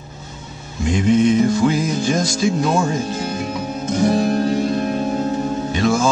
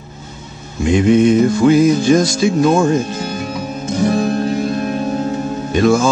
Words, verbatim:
Maybe if we just ignore it, it'll all